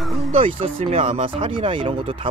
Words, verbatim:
좀 더 있었으면 아마 살이나 이런 것도 다